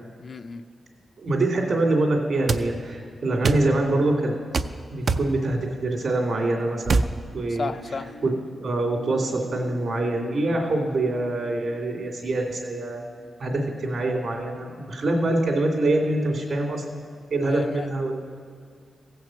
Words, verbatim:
امم. ما دي الحته بقى اللي بقول لك فيها، ان هي الاغاني زمان برضه كانت بتكون بتهدف لرساله معينه مثلا، و... صح صح. وت... آه، وتوصل فن معين، يا حب يا يا, يا سياسه يا اهداف اجتماعيه معينه، بخلاف بقى الكلمات اللي هي اللي انت مش فاهم اصلا ايه الهدف ما منها.